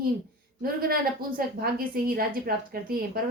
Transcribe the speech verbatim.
नूरगना नपुंसक भाग्य से ही राज्य प्राप्त करते हैं।